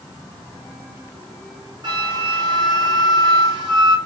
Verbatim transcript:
(no speech)